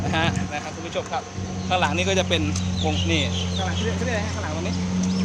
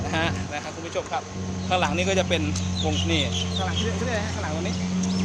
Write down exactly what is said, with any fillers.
นะฮะนะครับคุณผู้ชมครับข้างหลังนี่ก็จะเป็นวงนี่ข้างหลังที่เรียกอะไรฮะข้างหลังตรงนี้